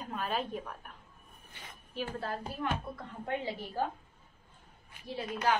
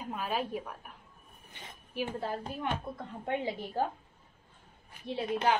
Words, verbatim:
हमारा ये वाला, ये बता देती हूँ आपको कहाँ पर लगेगा। ये लगेगा